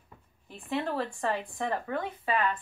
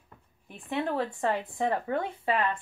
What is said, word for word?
The sandalwood sides set up really fast